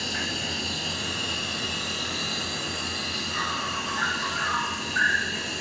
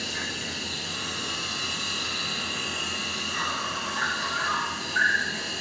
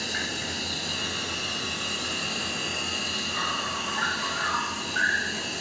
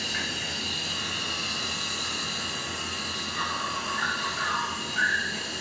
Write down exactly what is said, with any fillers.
(no speech)